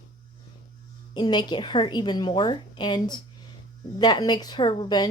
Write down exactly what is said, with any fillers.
and make it hurt even more, and that makes her revenge